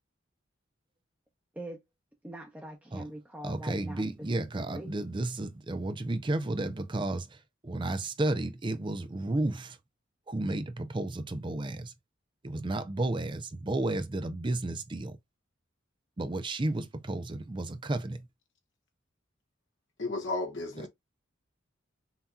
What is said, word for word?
It not that I can Oh, recall right okay. now Be yeah. 'Cause I, specifically. th- this is. I want you to be careful of that because when I studied, it was Ruth who made the proposal to Boaz. It was not Boaz. Boaz did a business deal, but what she was proposing was a covenant. It was all business.